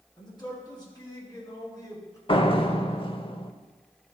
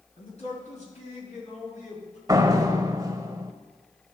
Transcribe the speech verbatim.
En de tractors gingen alweer